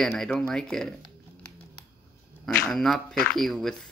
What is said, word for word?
And I don't like it. I'm not picky with